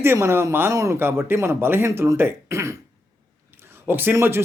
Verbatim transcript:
అయితే మన మానవులు కాబట్టి మన బలహీనతలు ఉంటాయి. ఒక సినిమా చూసి